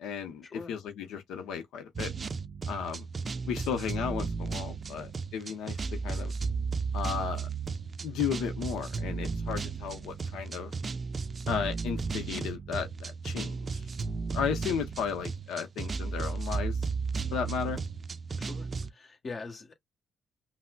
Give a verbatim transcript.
and Sure. it feels like we drifted away quite a bit. Um, we still hang out once in a while, but it'd be nice to kind of uh, do a bit more, and it's hard to tell what kind of uh, instigated that, that change. I assume it's probably like uh, things in their own lives, for that matter. Sure. Yeah, as